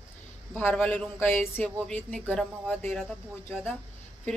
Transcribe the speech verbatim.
बाहर वाले रूम का एसी है वो भी इतनी गर्म हवा दे रहा था बहुत ज़्यादा। फिर